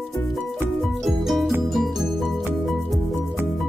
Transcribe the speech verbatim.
(no speech)